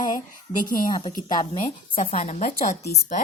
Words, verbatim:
है। देखिए यहाँ पर किताब में सफ़ा नंबर चौंतीस पर